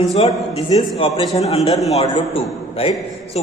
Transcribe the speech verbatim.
What? This is operation under modulo two, right? So